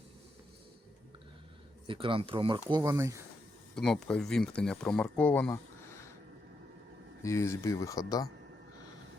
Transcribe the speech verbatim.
Екран промаркований, кнопка ввімкнення промаркована, ю ес бі вихода,